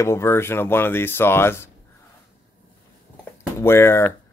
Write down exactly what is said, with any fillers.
version of one of these saws where